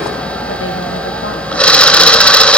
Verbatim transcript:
(no speech)